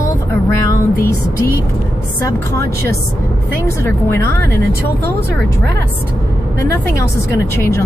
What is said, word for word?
around these deep subconscious things that are going on, and until those are addressed, then nothing else is going to change on